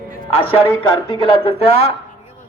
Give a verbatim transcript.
आषाढी कार्तिकीला त्या